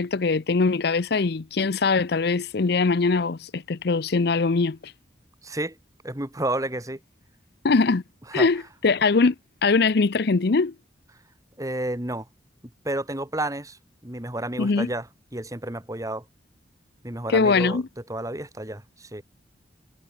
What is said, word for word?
proyecto que tengo en mi cabeza y quién sabe, tal vez el día de mañana vos estés produciendo algo mío. Sí, es muy probable que sí. ¿Te- algún, ¿alguna vez viniste a Argentina? Eh, no, pero tengo planes. Mi mejor amigo está Ujú. allá y él siempre me ha apoyado. Mi mejor Qué bueno. amigo de toda la vida está allá, sí.